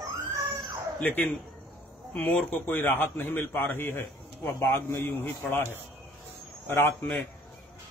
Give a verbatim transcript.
लेकिन मोर को कोई राहत नहीं मिल पा रही है। वह बाग में यूं ही पड़ा है। रात में